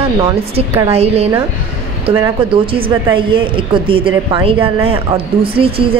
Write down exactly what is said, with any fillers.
Non stick कढ़ाई लेना। तो मैंने आपको दो चीज़ बताई है, एक को धीरे धीरे पानी डालना है और दूसरी चीज़ है